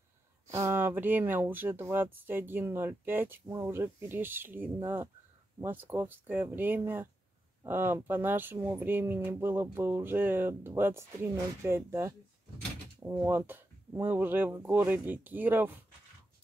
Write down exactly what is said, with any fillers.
Время уже двадцать один ноль пять. Мы уже перешли на московское время. По нашему времени было бы уже двадцать три ноль пять, да? Вот. Мы уже в городе Киров.